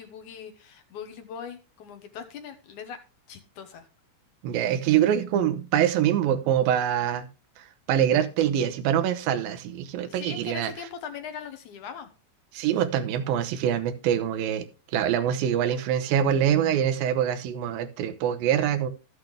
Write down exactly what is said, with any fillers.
Boogie, Boogie Boy, como que todas tienen letras chistosas. Ya, es que yo creo que es como para eso mismo, como para alegrarte el día, así, para no pensarla, así. Es que, ¿para Sí, qué es que en ese quería? tiempo también era lo que se llevaba. Sí, pues también, pues así finalmente como que la, la música igual influenciada por la época y en esa época así como entre posguerra,